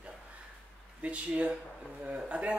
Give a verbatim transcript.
Deci, Adrian